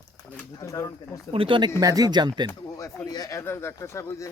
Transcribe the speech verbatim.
উনি তো অনেক ম্যাজিক জানতেন। ডাক্তার সাহেব ওই যে